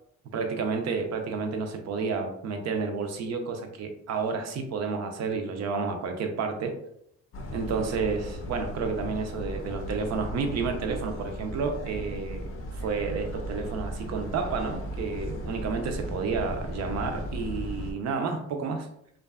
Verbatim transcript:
prácticamente, prácticamente no se podía meter en el bolsillo, cosa que ahora sí podemos hacer y lo llevamos a cualquier parte. Entonces, bueno, creo que también eso de, de los teléfonos, mi primer teléfono, por ejemplo, eh, fue de estos teléfonos así con tapa, ¿no? Que únicamente se podía llamar y nada más, poco más.